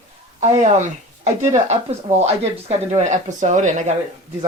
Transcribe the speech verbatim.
I um I did an episode. Well, I did just got to do an episode, and I got to design.